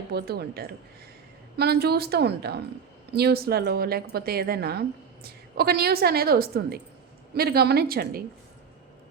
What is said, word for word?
అయిపోతూ ఉంటారు. మనం చూస్తూ ఉంటాం న్యూస్లలో, లేకపోతే ఏదైనా ఒక న్యూస్ అనేది వస్తుంది, మీరు గమనించండి.